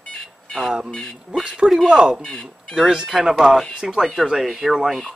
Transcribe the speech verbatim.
Um, works pretty well. There is kind of a, seems like there's a hairline